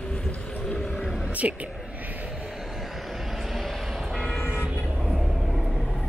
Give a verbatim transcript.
ठीक है।